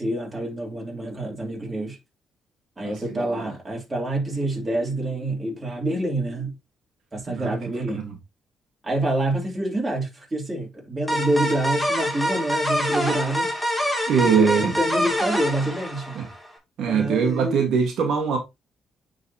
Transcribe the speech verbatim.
Sei lá, tava de nove da manhã com os amigos meus. Aí eu fui Nossa, pra da lá, hora. aí eu fui pra Leipzig, Dresden e pra Berlim, né? Passar Ah, virada que em Berlim. bacana. Aí vai lá e passa frio de verdade, porque assim, menos doze graus, na rua, né? Menos doze graus, e eu É, tentando me fazer, bater dente. é, deve Aí, bater dente e tomar uma,